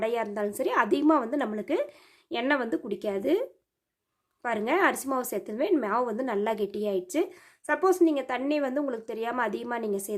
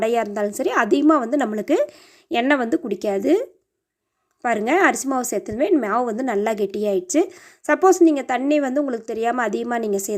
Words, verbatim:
கடையாக இருந்தாலும் சரி அதிகமாக வந்து நம்மளுக்கு எண்ணெய் வந்து குடிக்காது. பாருங்கள் அரிசி மாவு சேர்த்துமே மாவு வந்து நல்லா கெட்டியாகிடுச்சு. சப்போஸ் நீங்கள் தண்ணி வந்து உங்களுக்கு தெரியாமல் அதிகமாக நீங்கள் சே